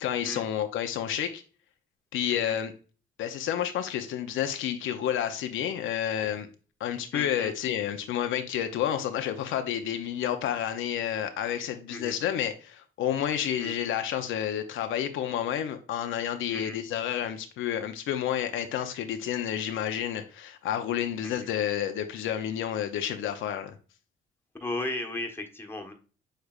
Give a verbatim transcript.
quand ils sont, quand ils sont chics. Puis, euh, ben c'est ça, moi je pense que c'est une business qui, qui roule assez bien. Euh, un petit peu, euh, tu sais, un petit peu moins bien que toi. On s'entend que je vais pas faire des, des millions par année euh, avec cette business-là, mais au moins j'ai, j'ai la chance de, de travailler pour moi-même en ayant des, des horaires un petit peu, un petit peu moins intenses que les tiennes, j'imagine, à rouler une business de, de plusieurs millions de chiffres d'affaires, là. Oui, oui, effectivement.